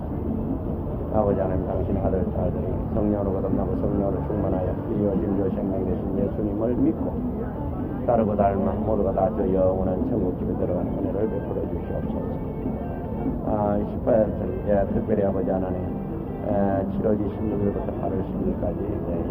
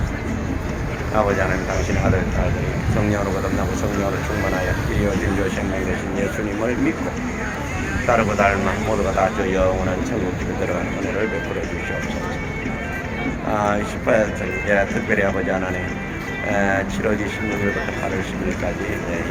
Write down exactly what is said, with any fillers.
아버지 하나님 당신 아들 아들 성령으로 거듭나고 성령으로 충만하여 이어진 조생명이 되신 예수님을 믿고 따르고 닮아 모두가 다 저 영원한 천국집에 들어가는 은혜를 베풀어 주시옵소서. 아, 십팔 절, 예, 특별히 아버지 하나님 칠월 이십육일부터 팔월 십일일까지